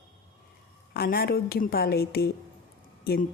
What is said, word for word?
అనారోగ్యం పాలైతే ఎంత